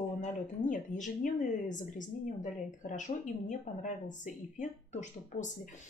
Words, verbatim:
налета. Нет, ежедневное загрязнение удаляет хорошо. И мне понравился эффект, то, что после